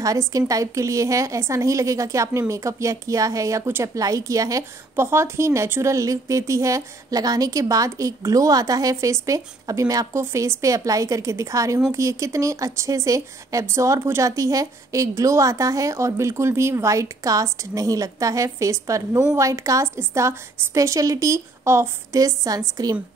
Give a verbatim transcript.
हर skin type के लिए है। ऐसा नहीं लगेगा कि आपने मेकअप या किया है या कुछ अप्लाई किया है। बहुत ही नेचुरल लुक देती है, लगाने के बाद एक ग्लो आता है फेस पे। अभी मैं आपको फेस पे अप्लाई करके दिखा रही हूँ कि ये कितनी अच्छे से एब्जॉर्ब हो जाती है, एक ग्लो आता है और बिल्कुल भी वाइट कास्ट नहीं लगता है फेस पर। No white cast is the speciality of this sunscreen.